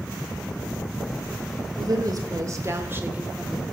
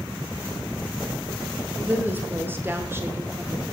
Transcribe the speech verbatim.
Look at this place, down shaking.